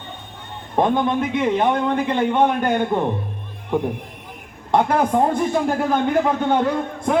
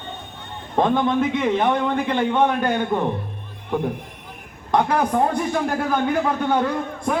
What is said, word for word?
వంద మందికి యాభై మందికి ఇలా ఇవ్వాలంటే ఆయనకు అక్కడ సౌండ్ సిస్టమ్ దగ్గర దాని మీద పడుతున్నారు.